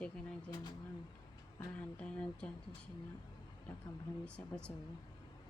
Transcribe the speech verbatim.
Jika nak jangan bahan dan jangan sini, dah kamu bisa baca.